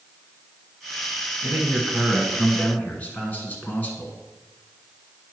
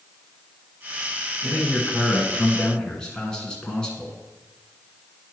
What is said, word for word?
Get in your car and come down here as fast as possible.